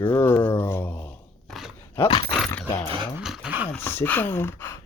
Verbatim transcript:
Girl. Up, down. Come on, sit down.